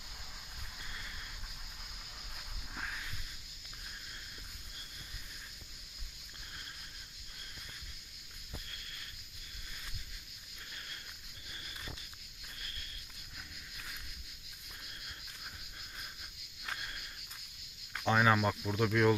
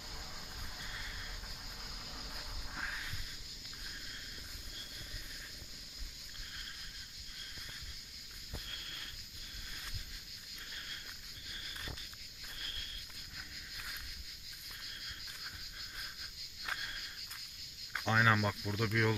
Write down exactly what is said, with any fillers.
Aynen bak, burada bir yol